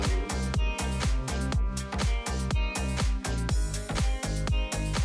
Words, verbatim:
(no speech)